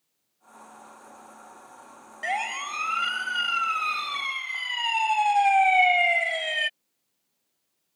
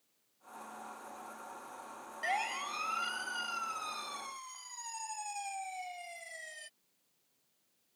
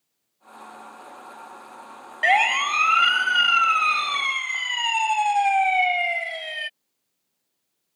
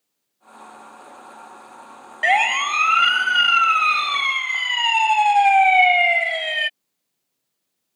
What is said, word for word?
(no speech)